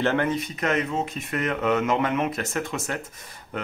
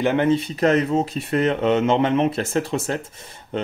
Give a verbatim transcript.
La Magnifica Evo qui fait euh, normalement qui a sept recettes. Euh,